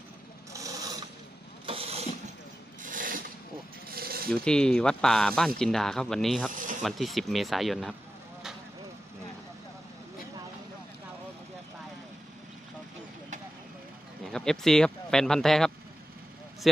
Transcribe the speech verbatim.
อยู่ที่วัดป่าบ้านจินดาครับวันนี้ครับวันที่สิบเมษายนนะครับนี่ครับ เอฟ ซี ครับแฟนพันธุ์แท้ครับ